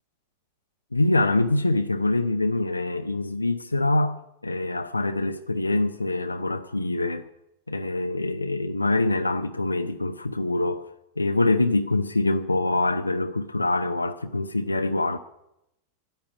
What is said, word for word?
Viviana, mi dicevi che volevi venire in Svizzera eh, a fare delle esperienze lavorative, eh, magari nell'ambito medico in futuro, e volevi dei consigli un po' a livello culturale o altri consigli a riguardo.